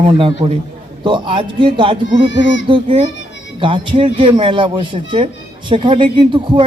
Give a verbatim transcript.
কামনা করি। তো আজকে গাছ গ্রুপের উদ্যোগে গাছের যে মেলা বসেছে সেখানে কিন্তু খুব